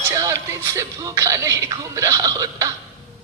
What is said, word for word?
चार दिन से भूखा नहीं घूम रहा होता।